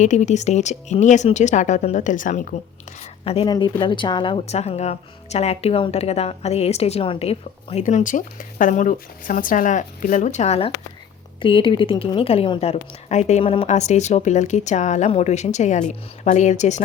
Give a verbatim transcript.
Creativity stage ఎన్ని years నుంచి start అవుతుందో తెలుసా మీకు? అదేనండి, పిల్లలు చాలా ఉత్సాహంగా చాలా యాక్టివ్గా ఉంటారు కదా. అదే ఏ స్టేజ్లో అంటే ఐదు నుంచి పదమూడు సంవత్సరాల పిల్లలు చాలా క్రియేటివిటీ థింకింగ్ని కలిగి ఉంటారు. అయితే మనం ఆ స్టేజ్లో పిల్లలకి చాలా మోటివేషన్ చేయాలి. వాళ్ళు ఏది చేసినా